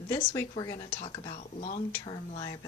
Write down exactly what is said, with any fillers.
This week we're going to talk about long-term liability.